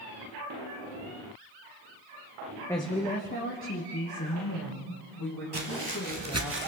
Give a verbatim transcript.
As we left our teepees in the morning, we were never sure of